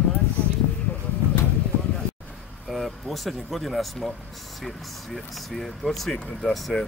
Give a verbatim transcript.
Posljednjih godina smo svjedoci da se